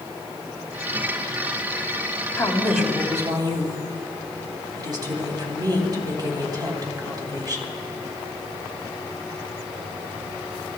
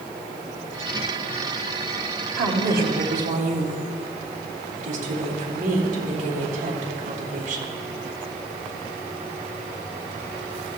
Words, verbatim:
How miserable was my youth. It is too late for me to make any attempt at cultivation.